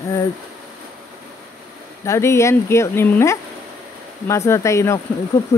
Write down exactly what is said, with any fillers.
ဒါဒီရန်ကေနိမငါမဆာတိုင်နော်ခု